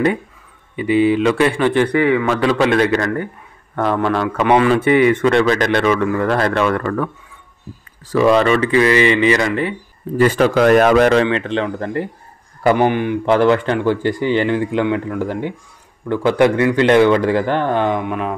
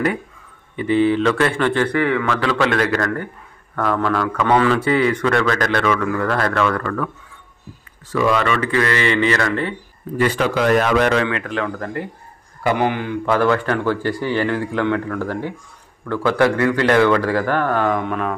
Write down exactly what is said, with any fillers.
అండి. ఇది లొకేషన్ వచ్చేసి మద్దులపల్లి దగ్గర అండి. మన ఖమ్మం నుంచి సూర్యాపేట వెళ్ళే రోడ్డు ఉంది కదా, హైదరాబాద్ రోడ్డు. సో ఆ రోడ్డుకి నియర్ అండి. జస్ట్ ఒక యాభై అరవై మీటర్లే ఉంటుందండి. ఖమ్మం పాత బస్ స్టాండ్కి వచ్చేసి ఎనిమిది కిలోమీటర్లు ఉంటుందండి. ఇప్పుడు కొత్త గ్రీన్ ఫీల్డ్ హైవే పడ్డది కదా, మన